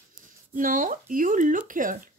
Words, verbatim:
Now you look here.